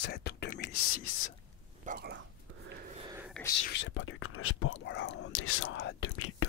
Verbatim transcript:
sept ou deux mille six, par là. Et si vous ne faites pas du tout de sport, voilà, on descend à deux mille deux.